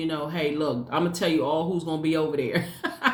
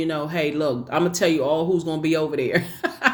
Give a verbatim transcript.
You know, hey, look, I'm going to tell you all who's going to be over there.